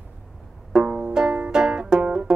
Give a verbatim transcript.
(no speech)